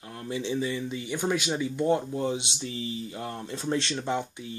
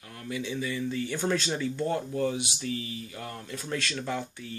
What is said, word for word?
Um, and, and then the information that he bought was the um, information about the